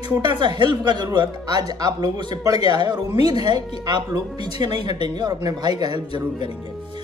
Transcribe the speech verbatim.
छोटा सा हेल्प का जरूरत आज आप लोगों से पड़ गया है और उम्मीद है कि आप लोग पीछे नहीं हटेंगे और अपने भाई का हेल्प जरूर करेंगे।